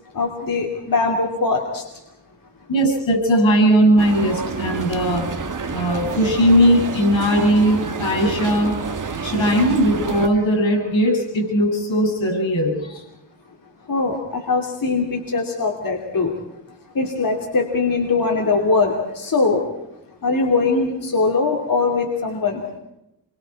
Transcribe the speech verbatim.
of the bamboo forest. Yes, that's a high on my list. And the uh, Fushimi Inari Taisha shrine with all the red gates, it looks so surreal. Oh, I have seen pictures of that too. It's like stepping into another world. So, are you going solo or with someone?